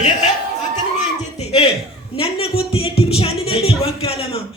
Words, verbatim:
Akkanuma hin jette. Nanna gootti eddii bishaanii nanne waggaa lama.